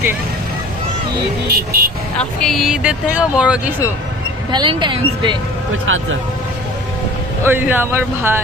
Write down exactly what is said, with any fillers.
আজকে ঈদের থেকেও বড় কিছু, ভ্যালেন্টাইন্স ডে। ওই সাতজন, ওই যে আমার ভাই।